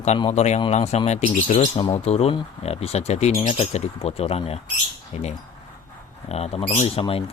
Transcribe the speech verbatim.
Kan motor yang langsamnya tinggi terus nggak mau turun ya, bisa jadi ininya terjadi kebocoran ya ini. Nah, teman-teman bisa main